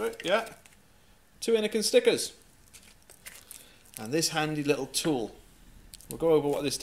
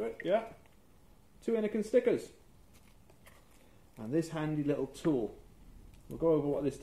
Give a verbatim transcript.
Yeah, two Anakin stickers and this handy little tool. We'll go over what this